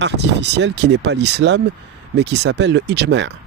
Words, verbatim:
artificiel qui n'est pas l'islam, mais qui s'appelle le ijma'.